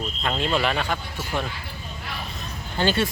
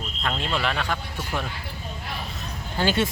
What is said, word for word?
ทางนี้หมดแล้วนะครับทุกคนอันนี้คือ